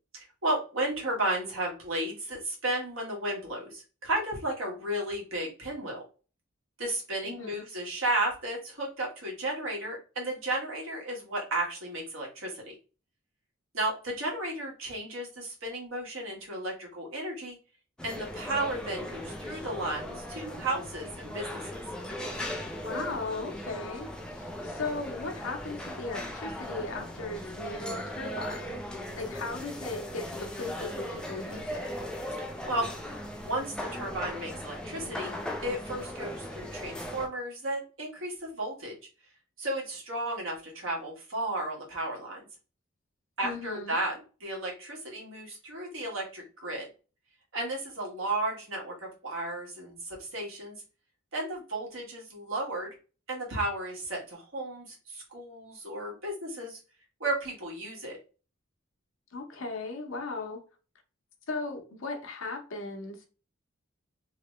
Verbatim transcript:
Well, wind turbines have blades that spin when the wind blows, kind of like a really big pinwheel. This spinning Hmm. moves a shaft that's hooked up to a generator, and the generator is what actually makes electricity. Now, the generator changes the spinning motion into electrical energy, and the power then goes through the lines to houses and businesses. Wow, okay. So what happens to the electricity after it's used in a turbine? Like how does it get distributed again? Well, once the turbine makes electricity, it first goes through transformers that increase the voltage so it's strong enough to travel far on the power lines. After Mm-hmm. that, the electricity moves through the electric grid. And this is a large network of wires and substations. Then the voltage is lowered and the power is sent to homes, schools, or businesses where people use it. Okay, wow. So what happens